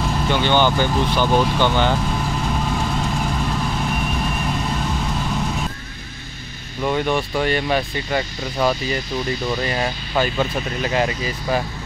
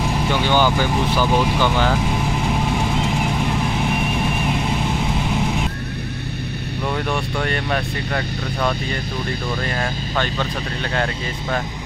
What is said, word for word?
क्योंकि वहाँ पे भूसा बहुत कम है। लो भी दोस्तों, ये मैसी ट्रैक्टर साथ ये तूड़ी डोरे हैं, फाइबर छतरी लगा रखी है इस पर।